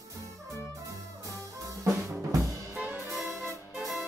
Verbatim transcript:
(no speech)